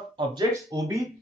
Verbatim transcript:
objects O B